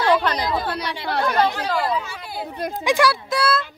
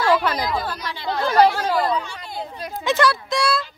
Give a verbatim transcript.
ওখানে ওখানে ছাড়তে